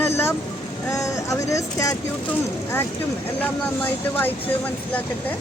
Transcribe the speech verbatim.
എല്ലാം അവർ സ്റ്റാറ്റ്യൂട്ടും ആക്റ്റും എല്ലാം നന്നായിട്ട് വായിച്ച് മനസ്സിലാക്കട്ടെ.